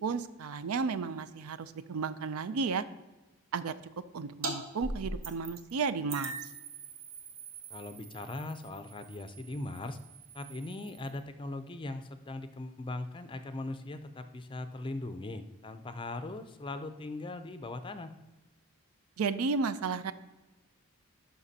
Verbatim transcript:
pun skalanya memang masih harus dikembangkan lagi ya, agar cukup untuk mendukung kehidupan manusia di Mars. Kalau bicara soal radiasi di Mars, saat ini ada teknologi yang sedang dikembangkan agar manusia tetap bisa terlindungi tanpa harus selalu tinggal di bawah tanah. Jadi masalah